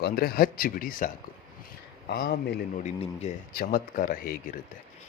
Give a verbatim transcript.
ಅಂದರೆ ಹಚ್ಚಿಬಿಡಿ ಸಾಕು. ಆಮೇಲೆ ನೋಡಿ ನಿಮಗೆ ಚಮತ್ಕಾರ ಹೇಗಿರುತ್ತೆ.